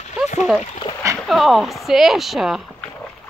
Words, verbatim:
Does it? Oh, Saoirse.